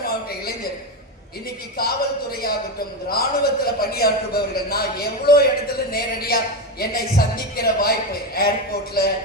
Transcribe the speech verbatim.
மாவட்ட இளைஞர்கள் இன்னைக்கு காவல்துறையாகட்டும் ராணுவத்துல பணியாற்றுபவர்கள் நான் எவ்வளவு இடத்துல நேரடியா என்னை சந்திக்கிற வாய்ப்பு ஏர்போர்ட்ல